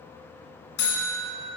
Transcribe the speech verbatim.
(no speech)